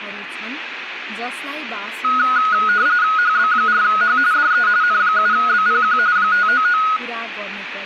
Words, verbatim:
हरू छन् जसलाई बासिन्दाहरूले आफ्नो लाभांश प्राप्त गर्न योग्य हुनलाई पुरा गर्नुपर्छ।